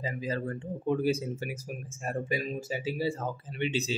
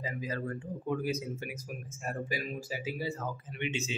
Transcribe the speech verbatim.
and we are going to code guys Infinix Phone guys aeroplane mode setting guys. How can we disable?